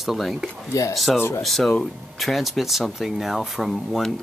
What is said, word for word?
the link. Yes. So that's right. So transmit something now from one